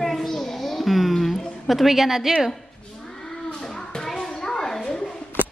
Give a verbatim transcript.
For me. Mm. What are we gonna do?